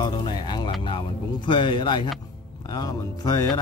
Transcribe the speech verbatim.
Rau này ăn lần nào mình cũng phê ở đây hết. Đó, mình phê ở đây.